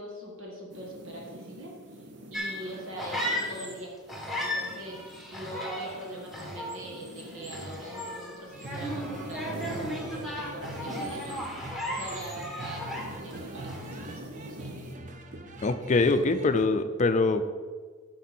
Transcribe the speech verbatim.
súper, súper, súper accesible y, o sea, es todo el día. Entonces, no hay problema también de, de que a la hora de nosotros Ok, ok, pero, pero